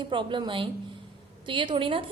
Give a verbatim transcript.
problem आई तो ये थोड़ी ना